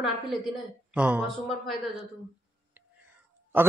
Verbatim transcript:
नारपी लेती ना, बहुत उम्र फायदा जातो।